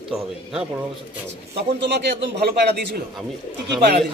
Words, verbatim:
তো হবে, হ্যাঁ পনেরো বছর তো হবে। তখন তোমাকে একদম ভালো পায়রা দিয়েছিল? আমি কি কি পায়রা